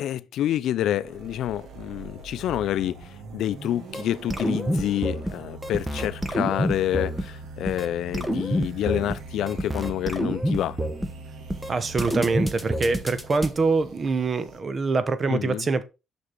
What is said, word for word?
E ti voglio chiedere, diciamo, mhmm, ci sono magari dei trucchi che tu utilizzi, ehm, per cercare, ehm, di di allenarti anche quando magari non ti va? Assolutamente, perché per quanto, mhmm, la propria Mh-mh. motivazione